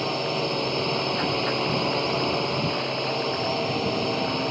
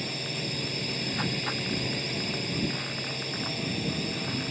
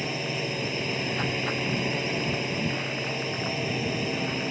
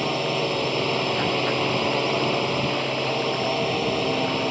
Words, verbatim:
(no speech)